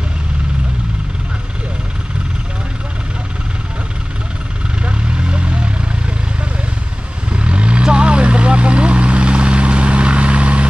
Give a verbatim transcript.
Cho yang belakang lu.